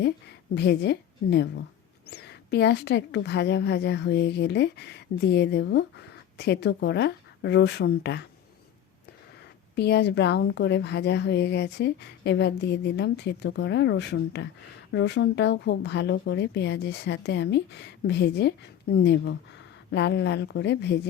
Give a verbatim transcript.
ভেজে নেব। পেঁয়াজটা একটু ভাজা ভাজা হয়ে গেলে দিয়ে দেব থেতো করা রসুনটা। পেঁয়াজ ব্রাউন করে ভাজা হয়ে গেছে, এবার দিয়ে দিলাম থেতো করা রসুনটা। রসুনটাও খুব ভালো করে পেঁয়াজের সাথে আমি ভেজে নেব, লাল লাল করে ভেজে